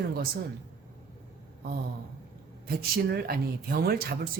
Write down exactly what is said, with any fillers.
것은 어, 백신을 아니 병을 잡을 수